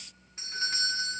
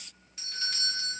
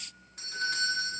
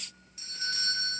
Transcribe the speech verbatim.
(no speech)